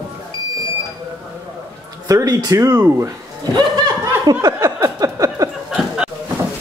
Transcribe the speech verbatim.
thirty-two.